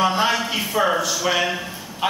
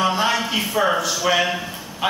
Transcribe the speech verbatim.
On ninety-first, when